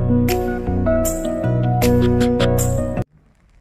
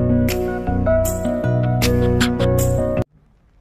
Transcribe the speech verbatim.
(no speech)